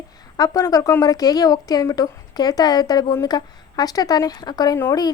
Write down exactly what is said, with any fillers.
ಅಪ್ಪನ ಕರ್ಕೊಂಬರಕ್ಕೆ ಹೇಗೆ ಹೋಗ್ತೀಯ ಅಂದ್ಬಿಟ್ಟು ಕೇಳ್ತಾ ಇರ್ತಾಳೆ ಭೂಮಿಕಾ. ಅಷ್ಟೇ ತಾನೇ ಅಕ್ಕರೆ ನೋಡಿ